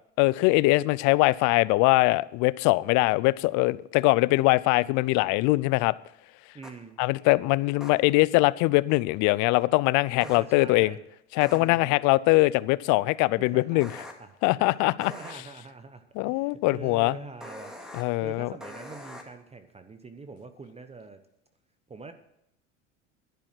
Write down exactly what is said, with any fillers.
เออเครื่อง เอ ดี เอส มันใช้ Wi-Fi แบบว่าเว็บสองไม่ได้เว็บเออแต่ก่อนมันจะเป็น Wi-Fi คือมันมีหลายรุ่นใช่ไหมครับอืมอ่ามันแต่มัน เอ ดี เอส จะรับแค่เว็บหนึ่งอย่างเดียวเงี้ยเราก็ต้องมานั่งแฮกเราเตอร์ตัวเองใช่ต้องมานั่งแฮกเราเตอร์จากเว็บสองให้กลับไปเป็นเว็บหนึ่ง โอ้ยปวดเอหัวอฮาเลย เอเออถ้าสอมัยนั้นมันมีการแข่งขันจริงๆนี่ผมว่าคุณน่าจะผมว่า